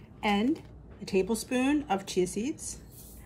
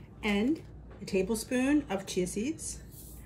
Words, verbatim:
and a tablespoon of chia seeds,